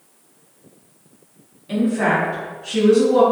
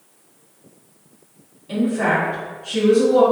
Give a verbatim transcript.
In fact, she was walking